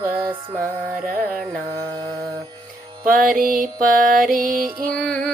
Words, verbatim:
स्मरण परि परि